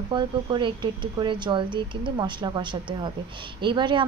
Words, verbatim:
অল্প অল্প করে একটু একটু করে জল দিয়ে কিন্তু মশলা কষাতে হবে। এইবারে